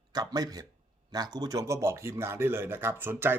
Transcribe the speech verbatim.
กับไม่เผ็ดนะคุณผู้ชมก็บอกทีมงานได้เลยนะครับสนใจ